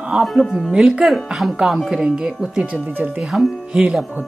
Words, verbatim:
आप लोग मिलकर हम काम करेंगे, उतनी जल्दी जल्दी हम हील अप होते